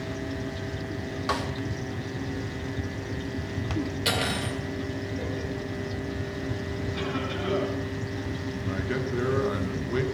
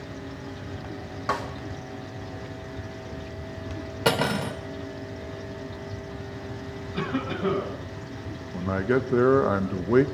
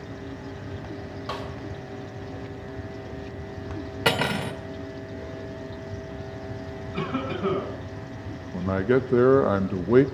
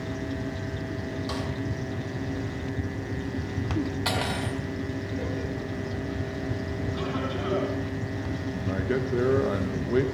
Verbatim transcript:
When I get there, I'm to wait